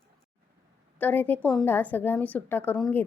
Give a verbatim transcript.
तर इथे कोंडा सगळा मी सुट्टा करून घेते.